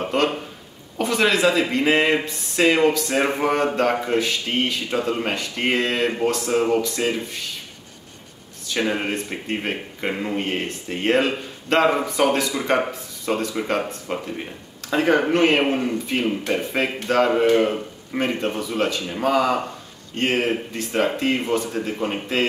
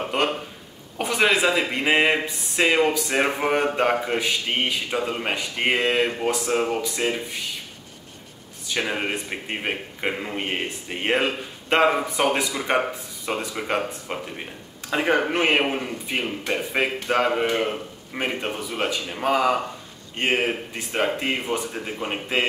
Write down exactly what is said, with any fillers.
Au fost realizate bine, se observă, dacă știi și toată lumea știe, o să observi scenele respective că nu este el, dar s-au descurcat, s-au descurcat foarte bine. Adică nu e un film perfect, dar merită văzut la cinema, e distractiv, o să te deconectezi.